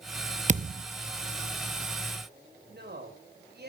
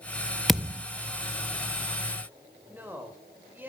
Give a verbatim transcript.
No.